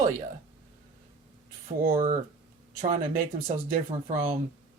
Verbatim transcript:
for trying to make themselves different from